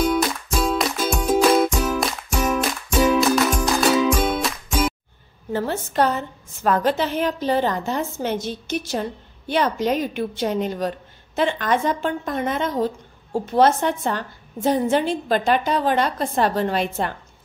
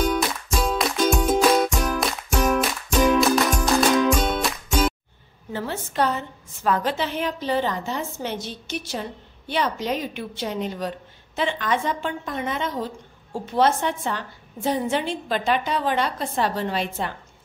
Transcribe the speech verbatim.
नमस्कार, स्वागत आहे आपलं राधास मॅजिक किचन या आपल्या यूट्यूब चॅनेलवर। तर आज आपण पाहणार आहोत उपवासाचा झणझणीत बटाटा वडा कसा बनवायचा।